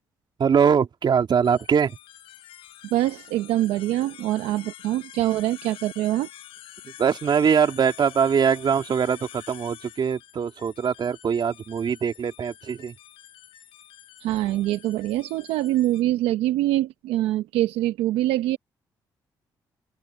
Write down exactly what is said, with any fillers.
Hello. क्या हाल चाल आपके? बस एकदम बढ़िया। और आप बताओ क्या हो रहा है, क्या कर रहे हो आप? बस मैं भी यार बैठा था। अभी एग्जाम्स वगैरह तो खत्म हो चुके हैं, तो सोच रहा था यार कोई आज मूवी देख लेते हैं अच्छी सी। हाँ, ये तो बढ़िया सोचा। अभी मूवीज लगी भी हैं, अ, केसरी टू भी लगी है।